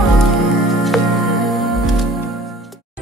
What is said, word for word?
(no speech)